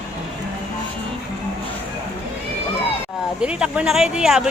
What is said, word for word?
Uh, dili, takbo na kayo, di. Habol